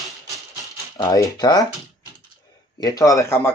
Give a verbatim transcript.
Ahí está. Y esto la dejamos